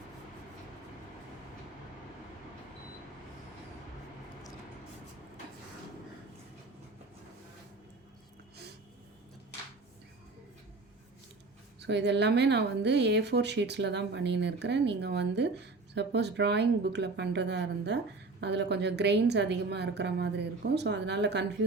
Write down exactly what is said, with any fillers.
So இதெல்லாமே நான் வந்து ஏ ஃபோர் ஷீட்ஸில் தான் பண்ணின்னு இருக்கிறேன். நீங்கள் வந்து சப்போஸ் ட்ராயிங் புக்கில் பண்ணுறதா இருந்தால் அதில் கொஞ்சம் கிரெயின்ஸ் அதிகமாக இருக்கிற மாதிரி இருக்கும். ஸோ அதனால் கன்ஃபியூஸ்